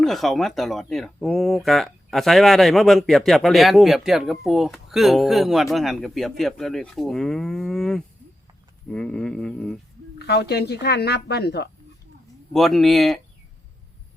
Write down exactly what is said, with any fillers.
ก็เข้ามาตลอดนี่หรอโอ้กะอาศัยว่าได้มาเบิ่งเปรียบเทียบกับเลขปูเปรียบเทียบกับปูคือคืองวดว่าหันกับเปรียบเทียบกับเลขปูอืมอืมอืมอืมเขาเจิญขี้ข้านนับบ้านเถอะบนนี้